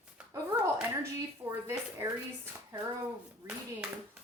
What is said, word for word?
Overall energy for this Aries tarot reading,